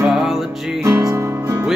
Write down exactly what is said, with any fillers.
apologies.